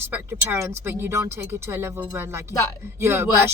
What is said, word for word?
respect your parents, but you don't take it to a level where like you, that you're you worship